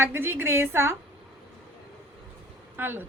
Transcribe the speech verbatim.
ਪੱਗ ਜੀ ਗ੍ਰੇਸ ਆ। ਹਲੋ